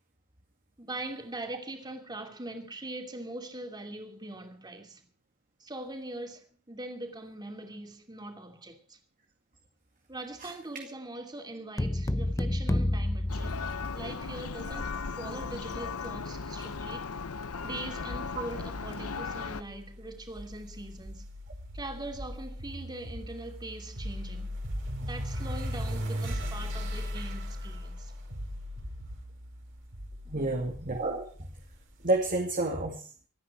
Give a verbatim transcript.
Buying directly from craftsmen creates emotional value beyond price. Souvenirs then become memories, not objects. Rajasthan tourism also invites reflection on time itself. Life here doesn't follow digital clocks strictly. Days unfold according to sunlight, rituals, and seasons. Travelers often feel their internal pace changing. That slowing down becomes part of their healing experience. Yeah, yeah. That sense of